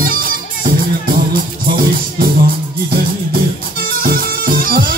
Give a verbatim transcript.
Seni alıp Taviş tutan gidelim.